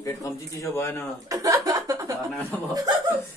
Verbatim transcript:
Ket komsiti siya ba na? Mana na mo?